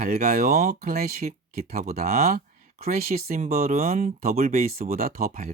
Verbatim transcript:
밝아요. 클래식 기타보다. 크래시 심벌은 더블 베이스보다 더 밝아요.